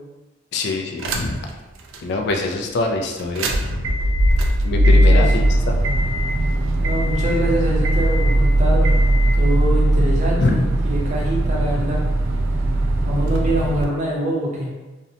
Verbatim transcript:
Sí, sí. No, pues eso es toda la historia. Mi primera Sí. fiesta. No, muchas gracias a eso te lo contaron. Todo interesante. Y de cajita, la verdad. Vámonos bien a jugar una de bobo, que